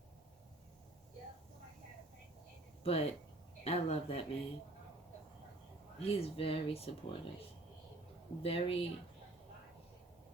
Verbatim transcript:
But I love that man. He's very supportive. Very